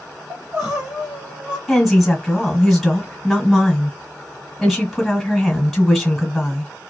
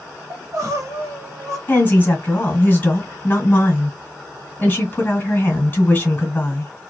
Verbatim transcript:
Pansy's, after all, his daughter, not mine. And she put out her hand to wish him good-bye.